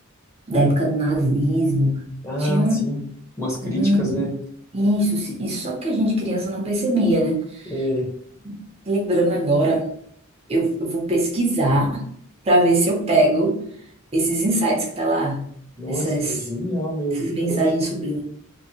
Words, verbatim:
da época do nazismo. Tinha Ah, um, sim. Umas críticas, né? um- isso, isso só que a gente criança não percebia, né? É, Lembrando agora, eu, eu vou pesquisar para ver se eu pego esses insights que tá lá, nossa, é essas, genial essas mesmo. mensagens subliminares.